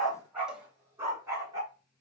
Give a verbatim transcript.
(no speech)